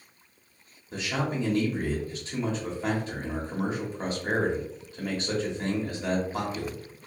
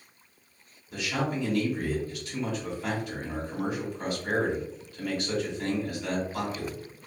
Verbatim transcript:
The shopping inebriate is too much of a factor in our commercial prosperity to make such a thing as that popular.